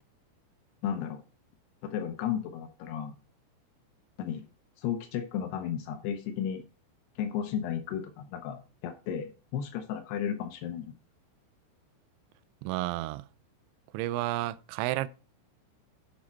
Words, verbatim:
なんだろう。例えば、がんとかだったら、何早期チェックのためにさ、定期的に健康診断行くとか、なんかやって、もしかしたら変えれるかもしれないじゃん。まあ、これは変えら、